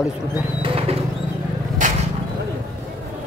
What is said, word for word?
चालीस रुपये।